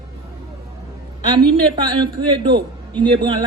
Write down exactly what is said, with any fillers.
Animé par un credo inébranlable.